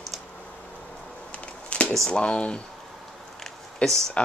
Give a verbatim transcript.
It's long. It's